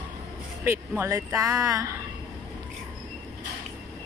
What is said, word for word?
ปิดหมดเลยจ้า